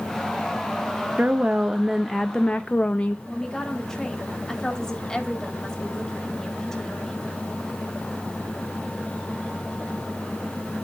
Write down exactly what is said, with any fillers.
Stir well and then add the macaroni. When we got on the train, I felt as if everybody must be looking at me and pitying me.